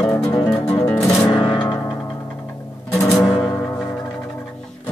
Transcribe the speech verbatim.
(no speech)